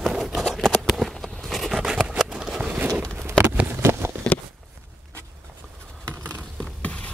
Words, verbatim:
(no speech)